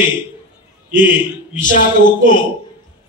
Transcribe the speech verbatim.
ఈ విశాఖ ఉక్కు